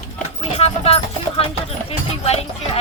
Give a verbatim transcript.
We have about two hundred fifty weddings here